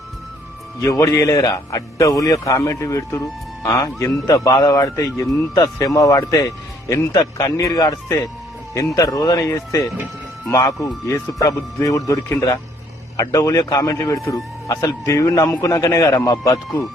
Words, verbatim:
ఎవడు చేయలేదురా, అడ్డవులుగా కామెంట్లు పెడుతురు. ఆ ఎంత బాధ పడితే, ఎంత శ్రమ పడితే, ఎంత కన్నీరు గాడిస్తే, ఎంత రోదన చేస్తే మాకు యేసు ప్రభు దేవుడు దొరికిండ్రా. అడ్డవులుగా కామెంట్లు పెడుతురు. అసలు దేవుడిని నమ్ముకున్నాకనే కదా మా బతుకు.